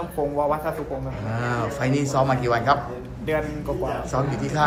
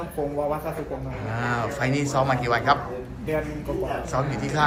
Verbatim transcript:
คงวาวัฒน์สุพงศ์ครับอ้าวไฟนี้ซ้อมมากี่วันครับเดือนกว่าซ้อมอยู่ที่ค่าย